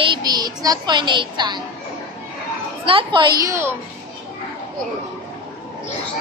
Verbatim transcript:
Baby, it's not for Nathan. It's not for you.